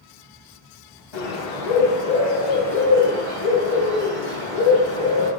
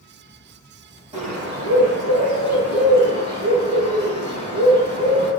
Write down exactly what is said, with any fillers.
(no speech)